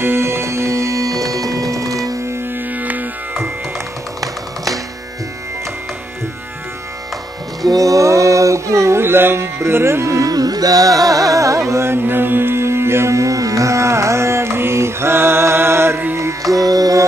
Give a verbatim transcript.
Gokulam वृन्दावनं Yamuna Vihari गो